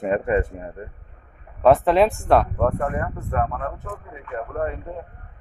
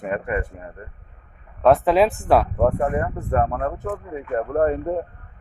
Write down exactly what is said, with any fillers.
qaytishmayapti. Rostlayam sizdan? Rostlayam bizdan. Mana bu cho'zmaydi ekan. Bular endi